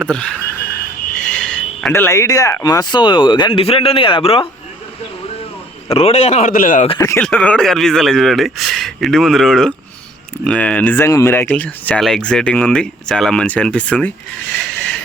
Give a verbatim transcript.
అంటే లైట్గా మస్తు కానీ డిఫరెంట్ ఉంది కదా బ్రో. రోడ్ కనబడతలేదా? ఒకటికి రోడ్ కనిపిస్తలేదు చూడండి, ఇంటి ముందు రోడ్డు. నిజంగా మిరాకిల్, చాలా ఎక్సైటింగ్ ఉంది, చాలా మంచిగా అనిపిస్తుంది.